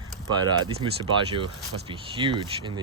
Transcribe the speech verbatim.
But uh, this Musa Baju must be huge in the